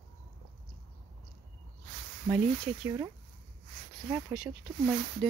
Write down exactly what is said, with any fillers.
Mali'yi çekiyorum. Bu sefer paşa tutup Mali